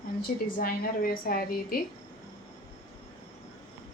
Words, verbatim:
మంచి designer wear sari ఇది.